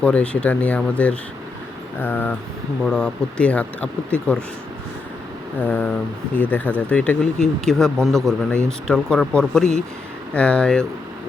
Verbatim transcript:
পরে সেটা নিয়ে আমাদের বড় আপত্তি হাত আপত্তিকর ইয়ে দেখা যায়। তো এটাগুলি কি কীভাবে বন্ধ করবেন, ইনস্টল করার পরপরই